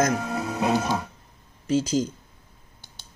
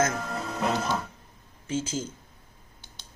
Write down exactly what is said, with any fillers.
N 文化 B T